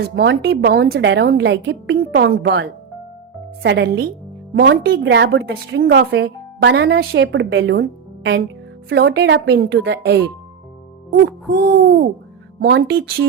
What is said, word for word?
As Monty bounced around like a ping-pong ball. Suddenly, Monty grabbed the string of a banana-shaped balloon and floated up into the air. Woohoo! Monty cheered.